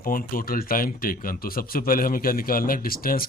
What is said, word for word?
Upon total time taken. तो सबसे पहले हमें क्या निकालना है, डिस्टेंस